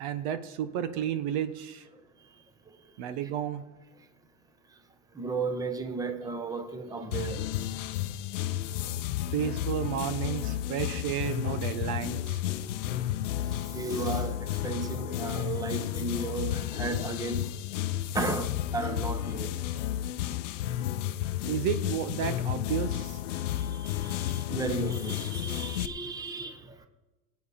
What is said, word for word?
And that super clean village, Malagong. Bro, imagine wa- uh, working up there. Peaceful mornings, fresh air, no deadlines. You are experiencing uh, life in your head again, are not me. Is it wo- that obvious? Very obvious.